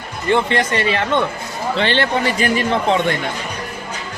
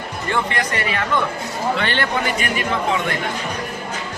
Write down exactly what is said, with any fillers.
यो फेस एरियालो कहिले पनि जेन्जिनमा पर्दैन।